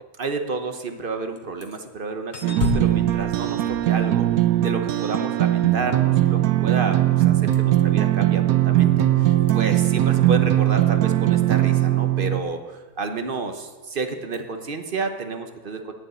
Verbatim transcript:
Hay de todo, siempre va a haber un problema, siempre va a haber un accidente, pero mientras no nos toque algo de lo que podamos lamentarnos, lo que pueda pues, hacer que nuestra vida cambie abruptamente, pues siempre se pueden recordar tal vez con esta risa, ¿no? Pero al menos si hay que tener conciencia, tenemos que tener